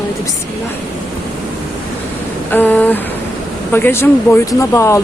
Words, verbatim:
Hadi bismillah. Ee, bagajın boyutuna bağlı